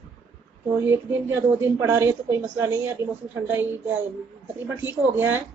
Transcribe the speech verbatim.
तो एक दिन या दो दिन पड़ा रहे तो कोई मसला नहीं है। अभी मौसम ठंडा ही तकरीबन ठीक हो गया है।